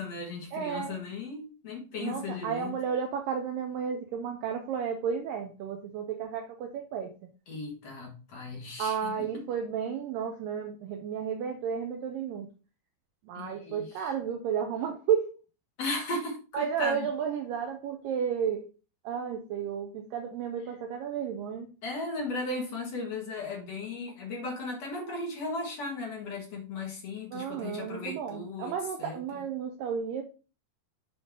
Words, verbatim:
né? A gente criança é. nem, nem pensa Nossa, direito. Aí a mulher olhou pra cara da minha mãe assim, com uma cara e falou, é, pois é, então vocês vão ter que arcar com a consequência. Eita, rapaz. Aí foi bem, nossa, né? Me arrebentou e arrebentou de junto. Mas Ixi. foi caro, viu, pra ele arrumar. Mas eu, eu dou risada porque... Ai, Senhor, fiz cada... minha mãe passou cada vergonha. É, lembrar da infância às vezes é, é, bem, é bem bacana, até mesmo pra gente relaxar, né? Lembrar de tempo mais simples, quando a gente aproveitou. É uma, nostal- uma nostalgia.